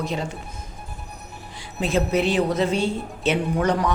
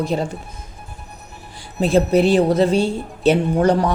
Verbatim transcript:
போகிறது. மிகப்பெரிய உதவி என் மூலமாக